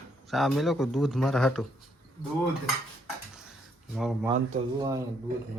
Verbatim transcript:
ચા મેલો કે દૂધ મારા હાટું દૂધ માનતો જો અહીંયા દૂધ